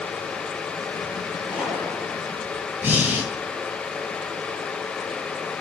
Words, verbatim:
(no speech)